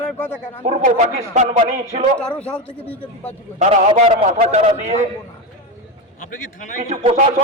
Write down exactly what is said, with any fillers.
পূর্ব পাকিস্তান বানিয়েছিল, তারা আবার মাথা চারা দিয়ে কিছু প্রশাসন